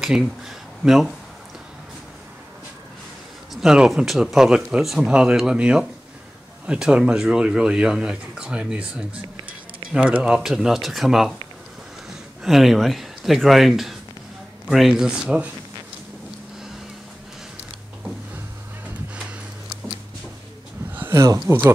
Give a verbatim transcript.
mill. It's not open to the public, but somehow they let me up. I told them I was really, really young, I could climb these things. Narda opted not to come out. Anyway, they grind grains and stuff. Oh, we'll go